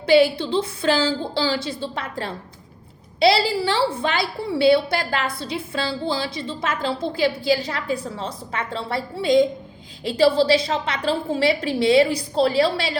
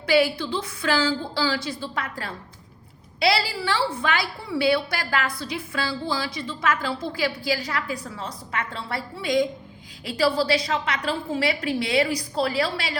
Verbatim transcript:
peito do frango antes do patrão. Ele não vai comer o pedaço de frango antes do patrão. Por quê? Porque ele já pensa, nossa, o patrão vai comer. Então eu vou deixar o patrão comer primeiro, escolher o melhor